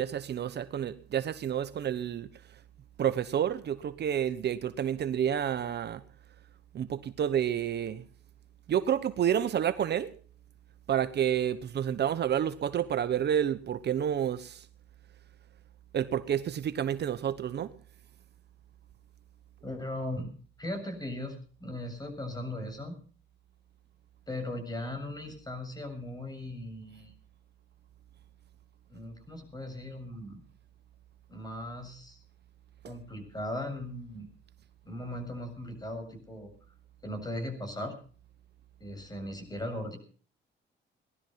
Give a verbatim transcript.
Ya sea si no, o sea, con el, ya sea si no es con el profesor, yo creo que el director también tendría un poquito de... Yo creo que pudiéramos hablar con él para que pues, nos sentáramos a hablar los cuatro para ver el por qué nos... El por qué específicamente nosotros, ¿no? Pero fíjate que yo eh, estoy pensando eso, pero ya en una instancia muy, mm, ¿cómo se puede decir? Mm, Más complicada, en un momento más complicado, tipo que no te deje pasar, este, ni siquiera lo